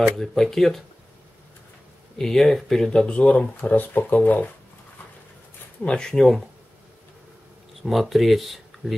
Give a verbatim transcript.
каждый пакет, и я их перед обзором распаковал. Начнем смотреть